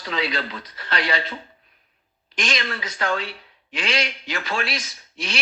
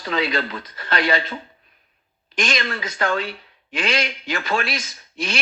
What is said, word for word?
ነው የገቡት። አያችሁ፣ ይሄ መንግስታዊ፣ ይሄ የፖሊስ፣ ይሄ